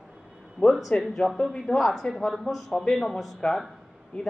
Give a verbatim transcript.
বলছেন যতবিধ আছে ধর্ম সবে নমস্কার,